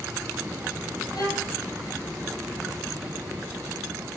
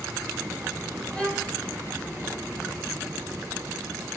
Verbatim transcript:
(no speech)